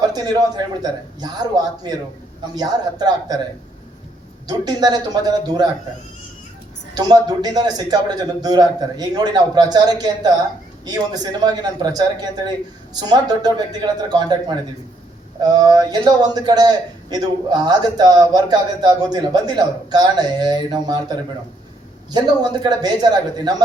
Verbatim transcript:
ಬರ್ತೀನಿರೋ ಅಂತ ಹೇಳ್ಬಿಡ್ತಾರೆ. ಯಾರು ಆತ್ಮೀಯರು, ನಮ್ಗೆ ಯಾರು ಹತ್ರ ಆಗ್ತಾರೆ? ದುಡ್ಡಿಂದಾನೇ ತುಂಬಾ ಜನ ದೂರ ಆಗ್ತಾರೆ, ತುಂಬಾ ದುಡ್ಡಿಂದಾನೇ ಸಿಕ್ಕಾಪಟ್ಟೆ ಜನ ದೂರ ಆಗ್ತಾರೆ. ಈಗ ನೋಡಿ, ನಾವು ಪ್ರಚಾರಕ್ಕೆ ಅಂತ ಈ ಒಂದು ಸಿನಿಮಾಗೆ ನಾನು ಪ್ರಚಾರಕ್ಕೆ ಅಂತೇಳಿ ಸುಮಾರು ದೊಡ್ಡ ದೊಡ್ಡ ವ್ಯಕ್ತಿಗಳ ಹತ್ರ ಕಾಂಟ್ಯಾಕ್ಟ್ ಮಾಡಿದ್ದೀವಿ. ಎಲ್ಲೋ ಒಂದು ಕಡೆ ಇದು ಆಗತ್ತಾ, ವರ್ಕ್ ಆಗತ್ತಾ ಗೊತ್ತಿಲ್ಲ, ಬಂದಿಲ್ಲ ಅವರು. ಕಾರಣ ಏನೋ ಮಾಡ್ತಾರೆ ಬಿಡೋ, ಎಲ್ಲೋ ಒಂದು ಕಡೆ ಬೇಜಾರಾಗುತ್ತೆ. ನಮ್ಮ